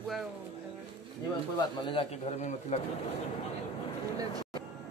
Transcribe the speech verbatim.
ये कोई बात मान ले जाके घर में मत लगा।